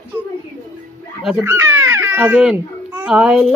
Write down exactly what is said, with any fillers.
Again, I